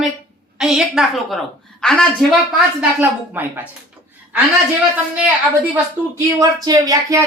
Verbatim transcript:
અહીં એક દાખલો કરાવું. આના જેવા પાંચ દાખલા બુકમાં આપ્યા છે. આના જેવા તમને આ બધી વસ્તુ કીવર્ડ છે, વ્યાખ્યા